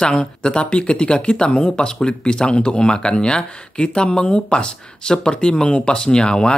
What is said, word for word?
Tetapi ketika kita mengupas kulit pisang untuk memakannya, kita mengupas seperti mengupas nyawa